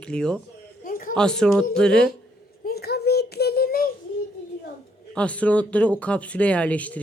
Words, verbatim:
bekliyor. Astronotları astronotları o kapsüle yerleştiriyor.